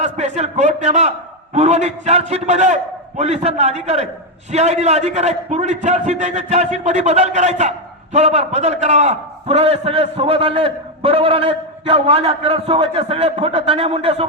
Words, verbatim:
Special कोर्टनामा पूर्वनी chargesheet मध्ये पोलिसांना अधिकार आहे, सीआयडीला अधिकार आहे, पूर्वनी चार्जशीट द्यायचं, चार्जशीट मध्ये बदल करायचा, थोडाफार बदल करावा. पुरावे सगळे सोबत आले, बरोबर आले. त्या वाल्या करत सोबतचे सगळे फोटो धन्या मुंडे सोबत